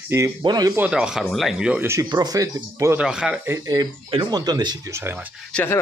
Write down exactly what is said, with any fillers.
Y bueno, yo puedo trabajar online, yo, yo soy profe, puedo trabajar en, en un montón de sitios además. Sé hacer